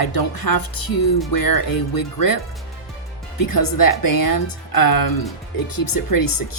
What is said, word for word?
I don't have to wear a wig grip because of that band. Um, it keeps it pretty secure.